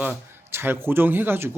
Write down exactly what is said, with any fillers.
잘 고정해 가지고